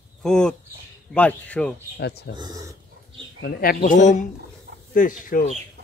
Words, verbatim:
Foot বাইশশো। আচ্ছা, মানে এক বছর তেইশশো।